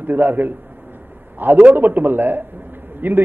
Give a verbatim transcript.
அதோடு மட்டுமல்ல, இன்று